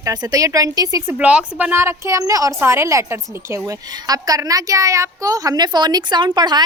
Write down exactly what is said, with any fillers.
Letters है। तो ये छब्बीस ब्लॉक्स बना रखे हैं हमने और सारे लेटर्स लिखे हुए हैं। अब करना क्या है आपको, हमने फोनिक साउंड पढ़ा